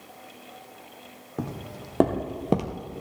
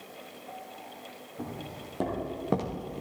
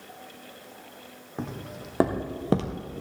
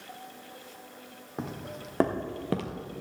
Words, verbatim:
(no speech)